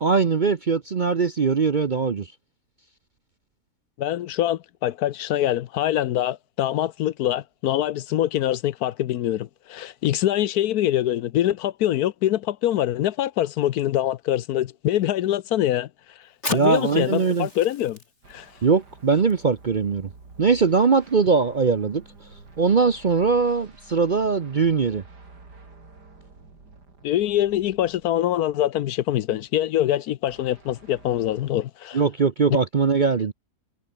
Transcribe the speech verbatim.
Aynı ve fiyatı neredeyse yarı yarıya daha ucuz. Ben şu an bak kaç yaşına geldim. Halen daha damatlıkla normal bir smoking arasındaki farkı bilmiyorum. İkisi de aynı şey gibi geliyor gözüme. Birinde papyon yok, birinde papyon var. Ne fark var smoking'in damatlık arasında? Beni bir aydınlatsana ya. Sen Ya biliyor musun yani? aynen Ben bir öyle. fark göremiyorum. Yok, ben de bir fark göremiyorum. Neyse, damatlığı da ayarladık. Ondan sonra sırada düğün yeri. Düğün yerini ilk başta tamamlamadan zaten bir şey yapamayız bence. Ya, yok gerçi ilk başta onu yapmamız, yapmamız lazım doğru. Yok yok yok, aklıma ne geldi?